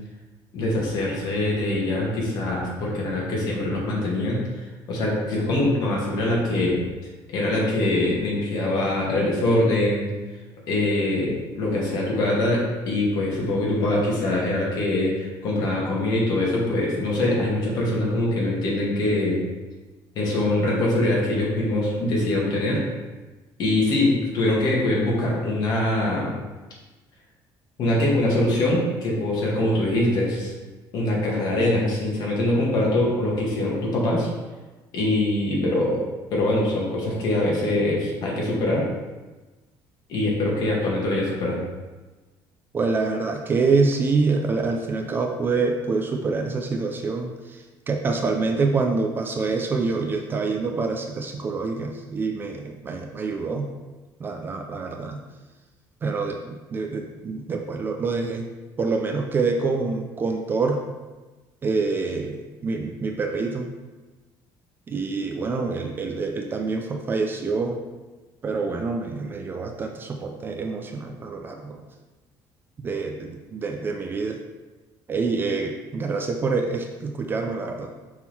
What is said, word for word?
deshacerse de ella, quizás porque era la que siempre los mantenían. O sea, que como mi mamá siempre era la que era la que limpiaba el desorden, eh, lo que hacía tu gata, y pues supongo que tu papá quizás era la que compraba comida y todo eso, pues no sé, hay muchas personas como que no entienden que eh, son responsabilidades que ellos mismos decidieron tener. Y sí, tuvieron que eh, buscar una una, ¿qué? Una solución que pudo ser, como tú dijiste, es una caja de arena. Sinceramente no comparto lo que hicieron tus papás, y, pero, pero bueno, son cosas que a veces hay que superar y espero que actualmente lo hayas superado. Pues la verdad es que sí, al, al fin y al cabo pude, pude superar esa situación. Ca- Casualmente cuando pasó eso yo, yo estaba yendo para citas psicológicas y me, me, me ayudó, la, la, la verdad. Pero de- de- de- después lo, lo dejé. Por lo menos quedé con, con Thor, eh, mi, mi perrito. Y bueno, él, él- él también fa- falleció, pero bueno, me, me dio bastante soporte emocional a lo largo de, de, de- de mi vida. Ey, eh, gracias por es- escucharme, la verdad.